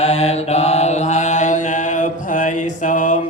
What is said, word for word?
ដល់ហើយនៅភ័យសូម